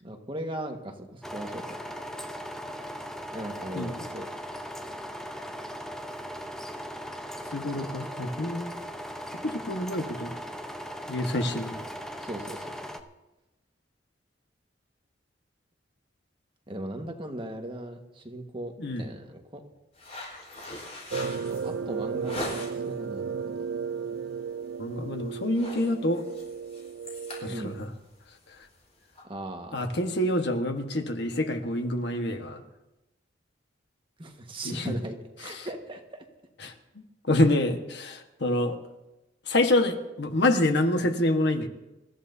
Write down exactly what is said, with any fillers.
これがなんかそこそこなんかいいですけど。それでなんかちょこちょこ長いこと連載してる。そうそうそう。でもなんだかんだあれだ主人公みたいな、うん、こあと漫画漫画まあでもそういう系だと何だろうな。ああ、転生幼女は親道チートで異世界ゴーイングマイウェイは知らない。これね、その最初はね、マジで何の説明もないんだ